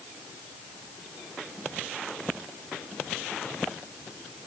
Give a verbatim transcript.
(no speech)